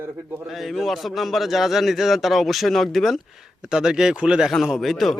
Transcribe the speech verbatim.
এই হোয়াটসঅ্যাপ নাম্বারে যারা যারা নিতে চান তারা অবশ্যই নক দিবেন, তাদেরকে খুলে দেখানো হবে। এই তো